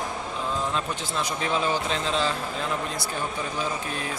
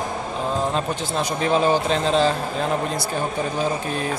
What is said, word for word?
na počesť nášho bývalého trénera Jana Budinského, ktorý dlhé roky